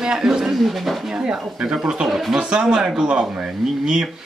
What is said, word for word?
Это просто опыт. Но самое главное, не, не